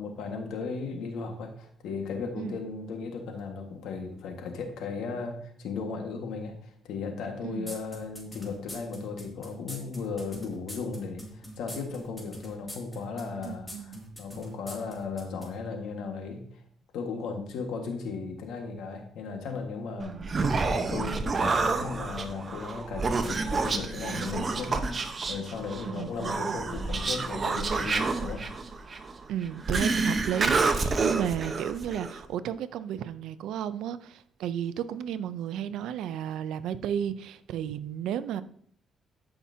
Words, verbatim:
Một vài năm tới đi du học ấy, thì cái việc đầu Ừm. tiên tôi nghĩ tôi cần làm là cũng phải phải cải thiện cái, a, trình độ ngoại ngữ của mình ấy. Thì hiện tại tôi, Ừm. ơ, trình độ tiếng Anh của tôi thì nó cũng vừa đủ dùng để giao tiếp trong công việc thôi, nó không quá là Ừm. nó không quá là là giỏi hay là như nào đấy. Tôi cũng còn chưa có chứng chỉ tiếng Anh gì cả ấy, nên là chắc là nếu mà sau này tôi cố gắng mà cố gắng cải thiện trình độ tiếng Anh của mình tốt, rồi sau đấy thì nó cũng là một cái công cụ cần thiết để cho tôi đi sau này. Ừm, tôi thấy cũng hợp lý. Nhưng mà, kiểu như là, ủa, trong cái công việc hàng ngày của ông á, tại vì tôi cũng nghe mọi người hay nói là làm i tê thì nếu mà